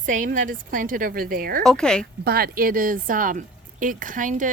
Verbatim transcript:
Same that is planted over there. Okay. But it is, um, it kind of